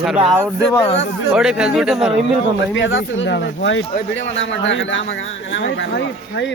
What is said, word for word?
ছাড়বে আউট দেব ওরে ফেসবুকে ছাড়বে ইমির কোন পেজ আছে ওই ভিডিও মানে আমার টাকা আমাকে আমার ভাই